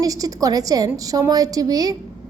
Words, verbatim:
নিশ্চিত করেছেন সময় টিভির